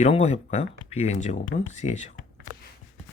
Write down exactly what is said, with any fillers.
이런 거 해볼까요? bn제곱은 c의 제곱.